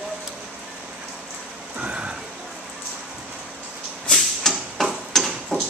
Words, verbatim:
(no speech)